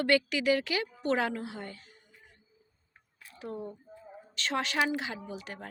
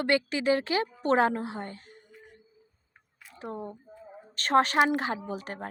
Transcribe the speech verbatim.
ব্যক্তিদেরকে পোড়ানো হয়। তো শ্মশান ঘাট বলতে পারে।